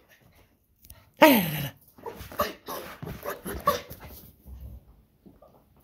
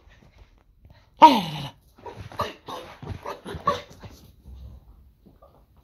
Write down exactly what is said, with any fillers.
(no speech)